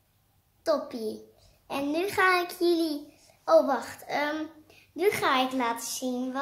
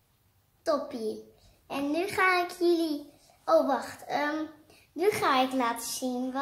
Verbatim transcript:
Toppie. En nu ga ik jullie... Oh, wacht. Um, nu ga ik laten zien wat...